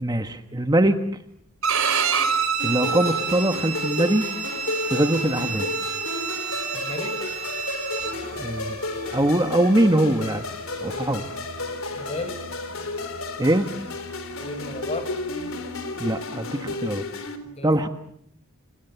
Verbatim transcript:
ماشي. الملك اللي أقام الصلاة خلف النبي في غزوة الأحزاب. الملك أو أو مين هو يعني أو صحابه؟ إيه؟ لا هديك اختيارات. طلحة